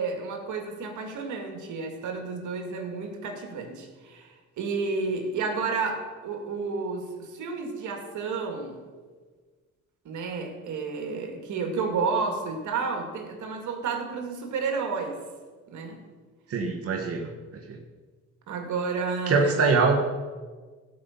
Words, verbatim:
É uma coisa assim apaixonante, a história dos dois é muito cativante. E, e agora, os, os filmes de ação, né, é, que, que eu gosto e tal, tem- tá mais voltado para os super-heróis, né? Sì, imagino, imagino. Che ho Agora, visto io